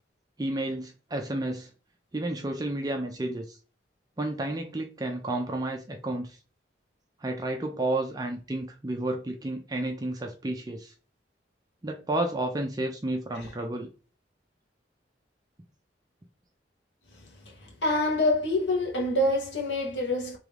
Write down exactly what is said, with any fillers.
emails, S M S, even social media messages. One tiny click can compromise accounts. I try to pause and think before clicking anything suspicious. That pause often saves me from trouble. And uh, people underestimate the risk